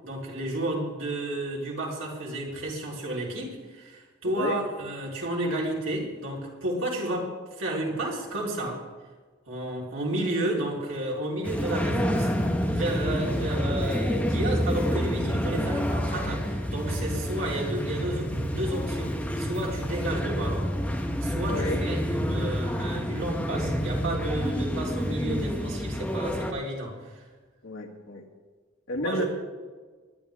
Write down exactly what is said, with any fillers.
Donc les joueurs de, du Barça faisaient une pression sur l'équipe. Toi, ouais. euh, tu es en égalité. Donc pourquoi tu vas faire une passe comme ça en, en milieu, donc euh, en milieu de la défense vers, vers euh, Diaz, alors que lui il est en attaque. Donc c'est soit il y a deux, il y a deux, deux options. Soit tu dégages le ballon, soit tu fais une, une longue passe. Il n'y a pas de, de passe au milieu défensif, c'est pas, c'est pas évident. Ouais, ouais. Euh, moi, je...